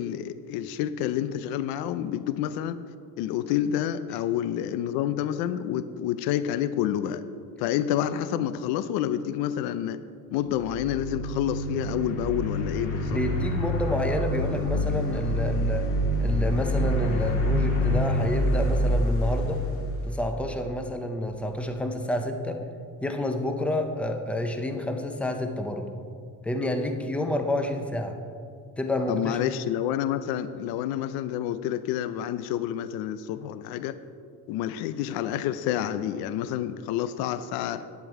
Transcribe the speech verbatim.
الشركة اللي أنت شغال معاهم بيدوك مثلا الأوتيل ده أو النظام ده مثلا وتشيك عليه كله بقى، فأنت بقى على حسب ما تخلصه ولا بيديك مثلا مدة معينة لازم تخلص فيها أول بأول ولا إيه بالظبط؟ بيديك مدة معينة، بيقول لك مثلا ال ال ال مثلا البروجكت ده هيبدأ مثلا من النهارده تسعتاشر مثلا تسعتاشر خمسة الساعة ستة، يخلص بكرة عشرين خمسة الساعة ستة برضه، فاهمني؟ يعني ليك يوم أربعة وعشرين ساعة تبقى طب مكتشف. معلش، لو أنا مثلا لو أنا مثلا زي ما قلت لك كده بيبقى عندي شغل مثلا الصبح ولا حاجة وما لحقتش على آخر ساعة دي، يعني مثلا خلصت على الساعة